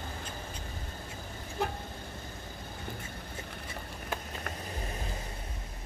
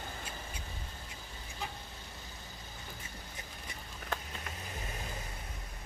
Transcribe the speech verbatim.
(no speech)